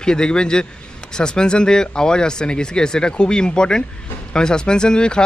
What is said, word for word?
ফিরে দেখবেন যে সাসপেনশন থেকে আওয়াজ আসছে নাকি, ঠিক আছে? সেটা খুবই ইম্পর্টেন্ট, কারণ সাসপেনশন যদি খারাপ